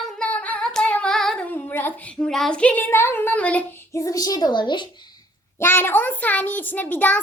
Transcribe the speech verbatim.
Murat, Murat gelin anlam böyle yazı bir şey de olabilir. Yani on saniye içinde bir dans